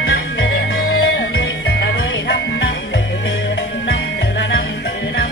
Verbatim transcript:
(no speech)